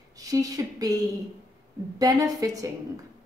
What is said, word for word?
She should be benefiting